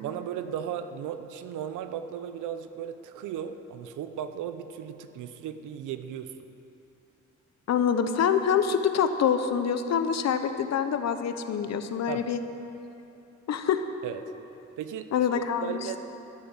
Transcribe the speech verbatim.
Bana böyle daha, no, şimdi normal baklava birazcık böyle tıkıyor ama soğuk baklava bir türlü tıkmıyor. Sürekli yiyebiliyorsun. Anladım. Sen hem sütlü tatlı olsun diyorsun hem de şerbetliden de vazgeçmeyeyim diyorsun. Böyle Tabii. bir Evet. Peki arada soğuk böyle kalmış.